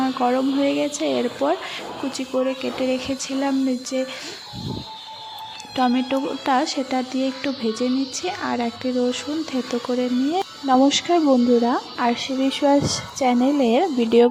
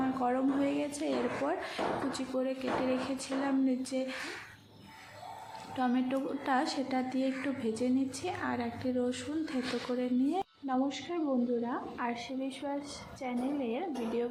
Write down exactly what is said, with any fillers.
গরম হয়ে গেছে। এরপর কুচি করে কেটে রেখেছিলাম যে টমেটোটা সেটা দিয়ে একটু ভেজে নিচ্ছি আর একটি রসুন থেতো করে নিয়ে। নমস্কার বন্ধুরা, আরশি বিশ্বাস চ্যানেলের ভিডিও